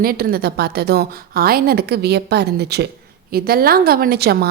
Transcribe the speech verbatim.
நின்றுட்டு இருந்ததை பார்த்ததும் ஆயனருக்கு வியப்பாக இருந்துச்சு. இதெல்லாம் கவனிச்ச